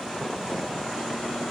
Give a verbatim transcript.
(no speech)